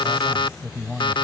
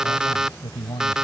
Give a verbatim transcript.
If you want.